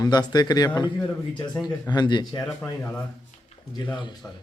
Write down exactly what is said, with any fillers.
ਦੱਸ ਤੇ ਕਰੀ ਆਪਣਾ। ਮੇਰਾ ਬਗੀਚਾ ਸਿੰਘ, ਹਾਂਜੀ, ਸ਼ਹਿਰ ਆਪਣਾ ਹੀ ਨਾਲਾ, ਜ਼ਿਲ੍ਹਾ ਅੰਮ੍ਰਿਤਸਰ।